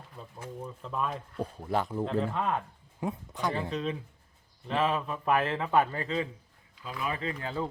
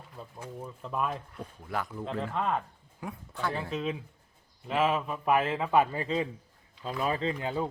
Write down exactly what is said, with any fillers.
แบบโอ้สบายโอ้โหลากลูกเลยนะพลาดพลาดกลางคืนแล้วไปน้ำปัดไม่ขึ้นความร้อนขึ้นเนี่ยลูก